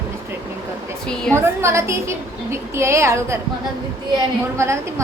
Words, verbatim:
police threatening करते म्हणून मला ती ती आहे आळूकर, मला भीती आहे म्हणून मला ती